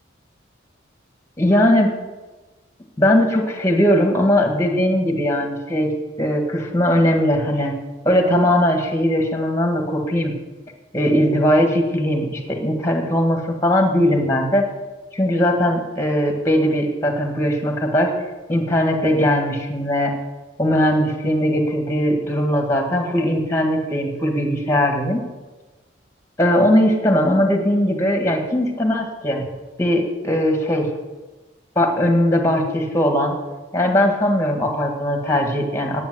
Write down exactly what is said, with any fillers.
Yani ben de çok seviyorum ama dediğin gibi yani şey e, kısmı önemli hani öyle tamamen şehir yaşamından da kopayım, e, izdivaya çekileyim, işte internet olmasın falan değilim ben de. Çünkü zaten e, belli bir zaten bu yaşıma kadar internetle gelmişim ve o mühendisliğin de getirdiği durumla zaten full internetleyim, full bilgisayarlıyım. E, onu istemem ama dediğin gibi yani kim istemez ki bir e, şey ba- önünde bahçesi olan, yani ben sanmıyorum apartmanı tercih, yani